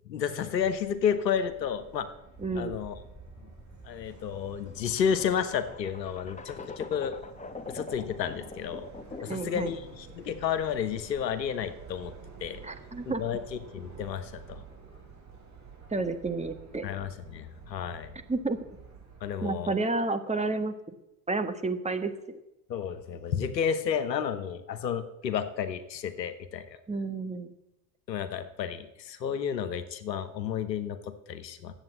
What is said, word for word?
さすがに日付を超えると、まあ、うん、あの、えっと、自習しましたっていうのをちょくちょく嘘ついてたんですけど、さすがに日付変わるまで自習はありえないと思ってて、友達って言ってましたと。正直に言って。ありましたね。はい。まあでも、まあ、そりゃ怒られます。親も心配ですし。そうですね。受験生なのに遊びばっかりしててみたいな。うん、でもなんかやっぱりそういうのが一番思い出に残ったりします。